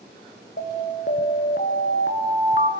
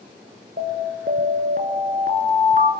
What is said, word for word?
(no speech)